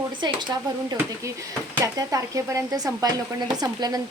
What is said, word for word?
थोडंसं एक्स्ट्रा भरून ठेवते की त्या त्या तारखेपर्यंत संपायला नको, नंतर संपल्यानंतर